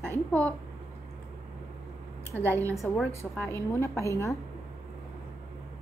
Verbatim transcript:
Kain po. Galing lang sa work, so kain muna, pahinga.